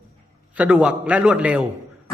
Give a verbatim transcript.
สะดวกและรวดเร็ว